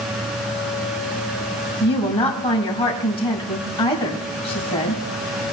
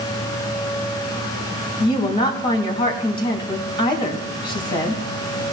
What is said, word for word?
"You will not find your heart content with either," she said.